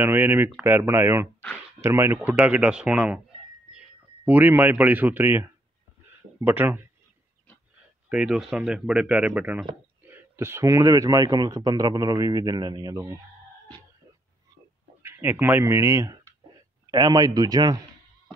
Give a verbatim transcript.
ਇਹਨੇ ਵੀ ਪੈਰ ਬਣਾਏ ਹੁਣ ਫਿਰ ਮੈਂ ਇਹਨੂੰ ਖੁੱਡਾ ਕਿੱਡਾ ਸੋਹਣਾ ਵਾ पूरी माई पली सूतरी है बटन कई दोस्तों के बड़े प्यारे बटन तो सूण दे विच माई कम से कम पंद्रह पंद्रह भी भी दिन लैनी है दोवें एक माई मीनी है ए माई दूजन